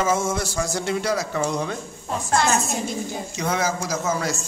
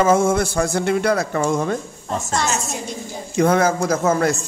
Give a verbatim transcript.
বাহু হবে ছয় সেন্টিমিটার, একটা বাহু হবে পাঁচ সেন্টিমিটার। কিভাবে আঁকবো দেখো আমরা